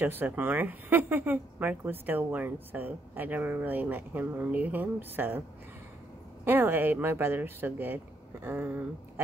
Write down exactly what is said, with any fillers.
Joseph more. Mark was stillborn, so I never really met him or knew him, so anyway, my brother's still good. Um, I